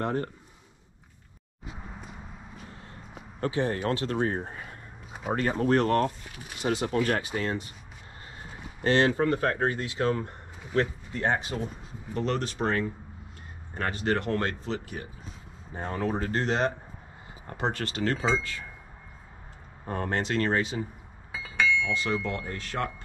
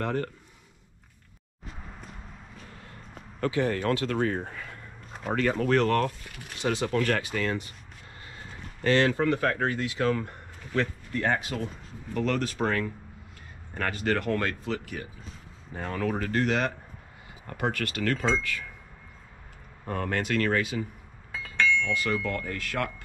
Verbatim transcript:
about it. Okay, onto the rear. Already got my wheel off, set us up on jack stands. And from the factory, these come with the axle below the spring, and I just did a homemade flip kit. Now, in order to do that, I purchased a new perch, uh, Mancini Racing. Also bought a shock